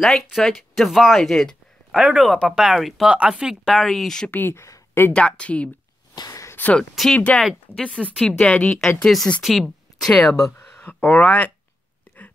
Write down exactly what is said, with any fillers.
Lakeside divided. I don't know about Barry, but I think Barry should be in that team. So, Team Dad, this is Team Danny, and this is Team Tim. Alright?